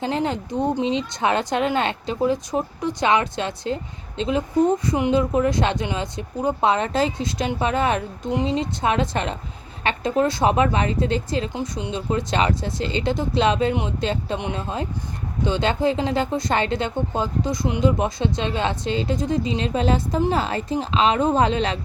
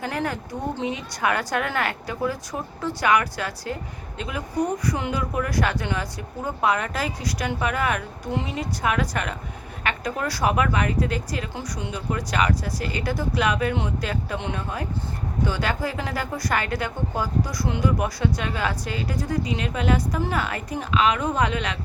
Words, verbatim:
এখানে না দু মিনিট ছাড়া ছাড়া না একটা করে ছোট্ট চার্চ আছে, যেগুলো খুব সুন্দর করে সাজানো আছে। পুরো পাড়াটাই খ্রিস্টান পাড়া, আর দু মিনিট ছাড়া ছাড়া একটা করে সবার বাড়িতে দেখছি এরকম সুন্দর করে চার্চ আছে। এটা তো ক্লাবের মধ্যে একটা মনে হয়। তো দেখো এখানে দেখো সাইডে দেখো কত সুন্দর বসার জায়গা আছে। এটা যদি দিনের বেলা আসতাম না, আই থিঙ্ক আরও ভালো লাগতো।